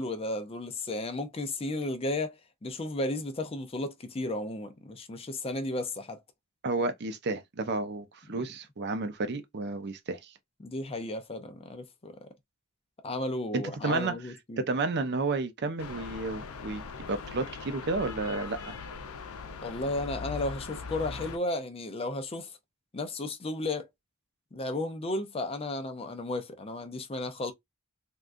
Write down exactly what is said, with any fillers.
حلو ده دول الس- يعني ممكن السنين اللي جاية نشوف باريس بتاخد بطولات كتير عموما، مش مش السنة دي بس حتى. هو يستاهل، دفعوا فلوس وعملوا فريق و- ويستاهل. دي حقيقة فعلا، عارف، انت عملوا عملوا تتمنى مجهود كبير. تتمنى ان هو يكمل وي... ويبقى بطولات كتير وكده ولا لا؟ والله انا انا لو هشوف كرة حلوة، يعني لو هشوف نفس اسلوب لعب لعبهم دول، فانا انا انا موافق، انا ما عنديش مانع خالص